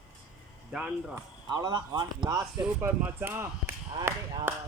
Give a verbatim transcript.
டான்ரா அவ்வளோதான். One last. Super மச்சான். ஆடி